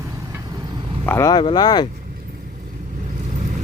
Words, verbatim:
ไปเลยไปเลย